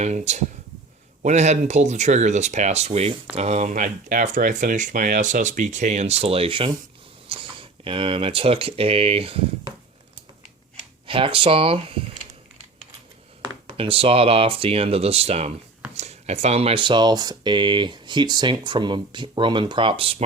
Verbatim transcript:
And went ahead and pulled the trigger this past week um, I, after I finished my S S B K installation. And I took a hacksaw and sawed off the end of the stem. I found myself a heatsink from a Roman Prop Smart